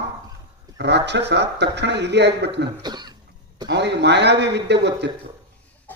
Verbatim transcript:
ರಾಕ್ಷಸ ತಕ್ಷಣ ಇಲಿ ಆಗಿಬಿಟ್ನಂತೆ. ಅವನಿಗೆ ಮಾಯಾವಿ ವಿದ್ಯೆ ಗೊತ್ತಿತ್ತು.